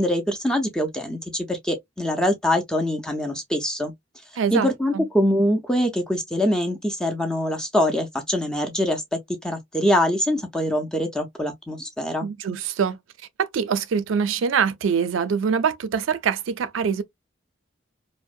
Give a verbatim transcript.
Direi personaggi più autentici, perché nella realtà i toni cambiano spesso. L'importante Esatto. comunque è che questi elementi servano la storia e facciano emergere aspetti caratteriali senza poi rompere troppo l'atmosfera. Giusto. Infatti ho scritto una scena tesa dove una battuta sarcastica ha reso